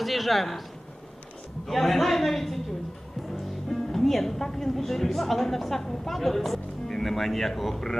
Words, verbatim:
З'їжджаємось. Я знаю навіть ці тюль. Ні, ну так він буде рекламувати, але на всяк випадок. Він не має ніякого права.